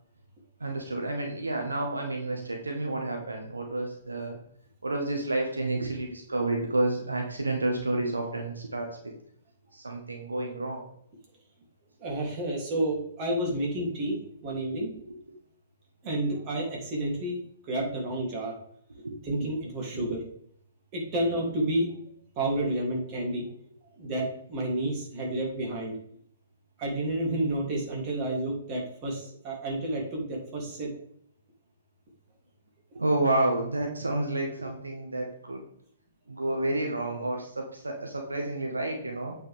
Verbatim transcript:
Understood. I mean, yeah, now I'm invested. Tell me what happened. What was the what was this life-changing city discovery? Because accidental stories often starts with something going wrong. Uh, so I was making tea one evening and I accidentally grabbed the wrong jar, thinking it was sugar. It turned out to be powdered lemon candy that my niece had left behind. I didn't even notice until I looked that first uh, until I took that first sip. Oh wow, that sounds like something that could go very wrong or subs- surprisingly right, you know.